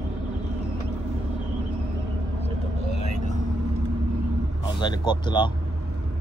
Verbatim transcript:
Zit er rijden. Als helikopter al.